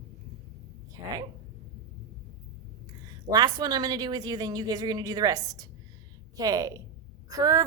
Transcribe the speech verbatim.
Okay. Last one I'm going to do with you, then you guys are going to do the rest. Okay. Curve